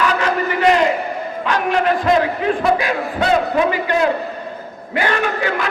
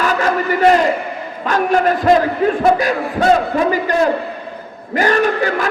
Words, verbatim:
আগামী দিনে বাংলাদেশের কৃষকের শ্রমিকের মেহনতি